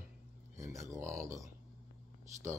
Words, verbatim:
And there go all the stuff